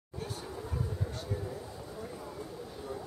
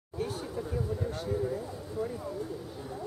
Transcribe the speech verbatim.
Esce aqui, eu vou deixar, né? Fora e tudo.